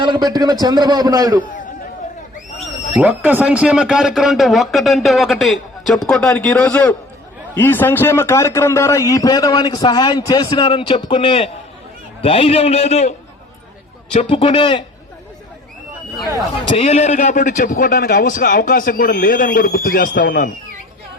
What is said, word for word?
పెట్టుకున్న చంద్రబాబు నాయుడు ఒక్క సంక్షేమ కార్యక్రమం అంటే ఒక్కటంటే ఒకటి చెప్పుకోవడానికి ఈరోజు ఈ సంక్షేమ కార్యక్రమం ద్వారా ఈ పేదవానికి సహాయం చేసినారని చెప్పుకునే ధైర్యం లేదు, చెప్పుకునే చేయలేరు కాబట్టి చెప్పుకోవడానికి అవకాశం కూడా లేదని కూడా గుర్తు చేస్తా ఉన్నాను.